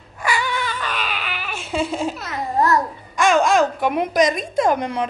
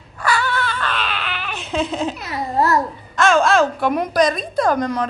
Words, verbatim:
Au, au, como un perrito, mi amor.